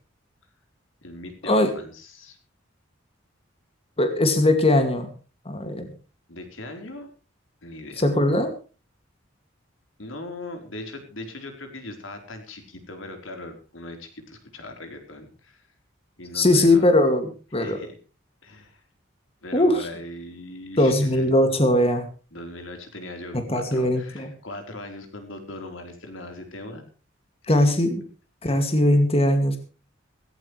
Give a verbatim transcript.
El Meet the Ay, Fans. pues, ¿ese es de qué año? A ver, ¿De qué año? Ni ¿se idea. acuerda? No, de hecho, de hecho yo creo que yo estaba tan chiquito, pero claro, uno de chiquito escuchaba reggaetón y no lo Sí, sí, dejaba. pero, pero, Pero por uff, ahí, dos mil ocho vea, dos mil ocho tenía yo ya casi cuatro, veinte, cuatro años cuando Don Omar estrenaba ese tema. casi, casi veinte años.